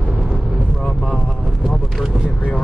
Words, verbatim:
from uh, Albuquerque and Rio